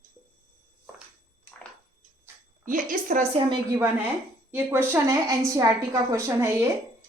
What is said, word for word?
ये इस तरह से हमें गिवन है, ये क्वेश्चन है, एनसीईआरटी का क्वेश्चन है ये।